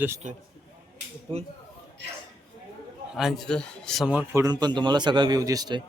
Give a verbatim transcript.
दिसतोय आणि तिथं समोर फोडून पण तुम्हाला सगळा व्ह्यू दिसतोय.